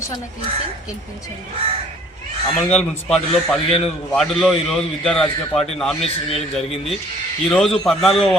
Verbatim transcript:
అమన్గల్ మున్సిపాలిటీలో పదిహేను వార్డుల్లో ఈరోజు విద్యా రాజకీయ పార్టీ నామినేషన్ వేయడం జరిగింది. ఈరోజు పద్నాలుగో